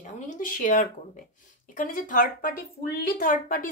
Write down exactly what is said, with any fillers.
না, উনি কিন্তু শেয়ার করবে। এখানে যে third party, fully third party